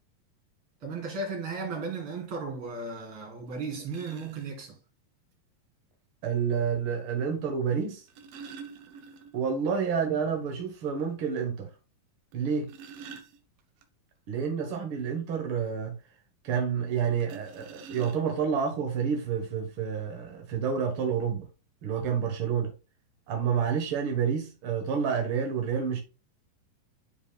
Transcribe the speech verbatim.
طب انت شايف النهاية ما بين الانتر و- وباريس، مين اللي ممكن يكسب؟ ال- ال- الانتر وباريس. والله يعني انا بشوف ممكن الانتر. ليه؟ لان صاحبي الانتر آه، كان يعني آه، آه، يعتبر طلع اقوى فريق في في في في دوري ابطال اوروبا، اللي هو كان برشلونة. اما معلش يعني باريس آه، طلع الريال، والريال مش